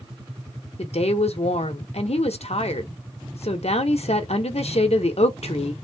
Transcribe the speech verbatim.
The day was warm, and he was tired, so down he sat under the shade of the oak tree